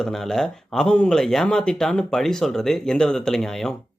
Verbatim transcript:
அதனால அவன் உங்களை ஏமாத்திட்டான்னு பழி சொல்றது எந்த விதத்துல நியாயம்?